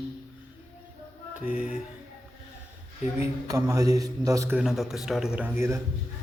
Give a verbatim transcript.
ਤੇ ਇਹ ਵੀ ਕੰਮ ਹਜੇ ਦਸ ਕੁ ਦਿਨਾਂ ਤੱਕ ਸਟਾਰਟ ਕਰਾਂਗੇ ਇਹਦਾ।